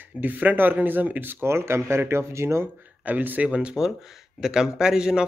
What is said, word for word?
different organism, it's called comparative of genome. I will say once more, the comparison of